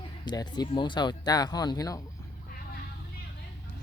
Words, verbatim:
แดดสิบโมงเช้าจ้าฮ้อนพี่น้อง